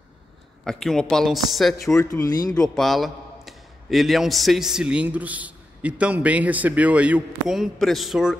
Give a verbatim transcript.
Aqui um Opalão sete oito, lindo Opala. Ele é um seis cilindros e também recebeu aí o compressor